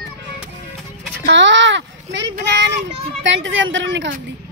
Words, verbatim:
हाँ मेरी बनैन पैंट से अंदर निकाल दी।